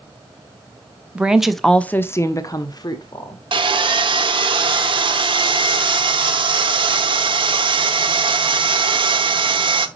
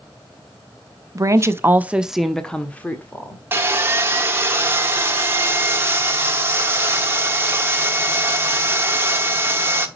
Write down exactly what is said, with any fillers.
Branches also soon become fruitful.